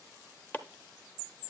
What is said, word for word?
(no speech)